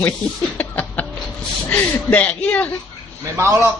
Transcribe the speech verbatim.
แดกเหี้ยไม่เมาหรอก